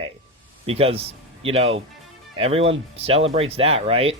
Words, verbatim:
Because, you know, everyone celebrates that, right?